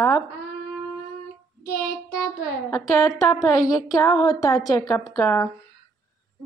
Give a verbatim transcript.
अब checkup checkup है। ये क्या होता है चेकअप का?